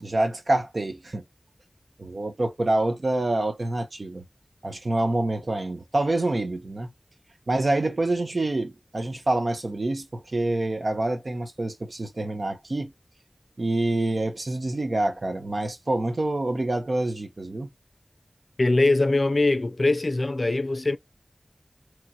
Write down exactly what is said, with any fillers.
Já descartei. Eu vou procurar outra alternativa. Acho que não é o momento ainda. Talvez um híbrido, né? Mas aí depois a gente, a gente fala mais sobre isso, porque agora tem umas coisas que eu preciso terminar aqui e aí eu preciso desligar, cara. Mas, pô, muito obrigado pelas dicas, viu? Beleza, meu amigo. Precisando aí, você